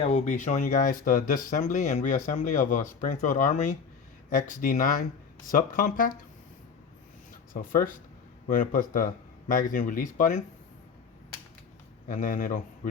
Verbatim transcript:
I will be showing you guys the disassembly and reassembly of a Springfield Armory X D nine subcompact. So first, we're going to push the magazine release button, and then it'll